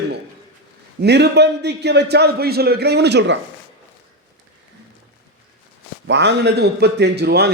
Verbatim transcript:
நிர்பந்திக்க வச்சால் பொய் சொல்ல வைக்கிறேன் இவனு சொல்றான். வாங்கினது முப்பத்தி அஞ்சு ரூபா